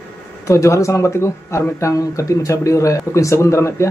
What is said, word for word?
तो जोहार सामान गाते को और मिटांग कटी मछा वीडियो रे को सगुन दाराम पे